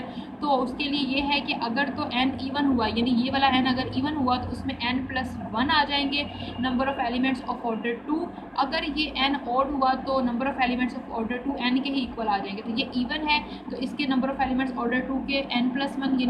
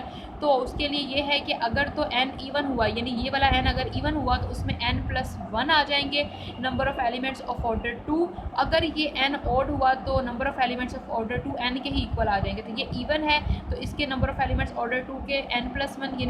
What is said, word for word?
तो उसके लिए ये है कि अगर तो n इवन हुआ, यानी ये वाला n अगर इवन हुआ तो उसमें n प्लस वन आ जाएंगे number of elements of order to. अगर ये n ऑड हुआ तो number of elements of order to n के ही इक्वल आ जाएंगे। तो ये इवन है तो इसके number of elements order to के n प्लस वन